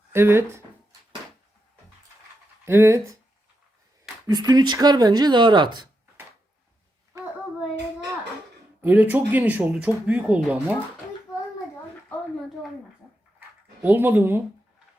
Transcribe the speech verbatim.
Evet. Evet. Üstünü çıkar bence daha rahat. Öyle çok geniş oldu. Çok büyük oldu ama. Olmadı. Olmadı. Olmadı. Olmadı mı?